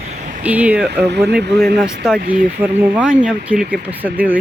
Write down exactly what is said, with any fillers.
І вони були на стадії формування, тільки посадили